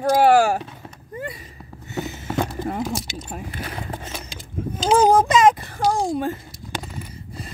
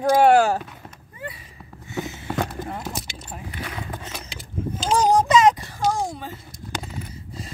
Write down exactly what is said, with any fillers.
Bruh. No, I'll keep going. Well, we're back home.